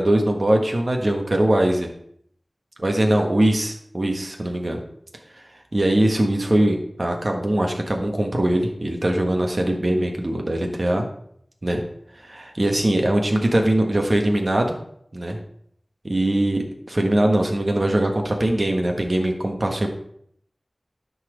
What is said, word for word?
Dois no bot e um na jungle, que era o Weiser. Weiser não, o Whis, o Whis, se eu não me engano. E aí esse Whis foi a Kabum, acho que a Kabum comprou ele. Ele tá jogando a série B meio que do, da L T A, né? E assim, é um time que tá vindo, já foi eliminado, né? E foi eliminado não, se não me engano vai jogar contra a Pen Game, né? A Pen Game como passou em